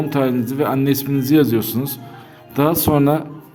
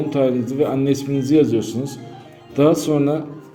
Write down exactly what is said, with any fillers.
tarihinizi ve anne isminizi yazıyorsunuz. Daha sonra